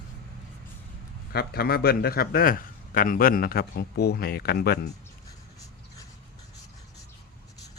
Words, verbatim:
ครับทำมาเบิ้ลนะครับเด้อกันเบิ้ลนะครับของปูในกันเบิ้ล